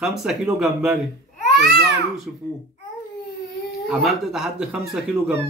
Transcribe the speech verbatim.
خمسة كيلو جمبري. ارجعوا له وشوفوه. عملت تحدي خمسة كيلو جمبري.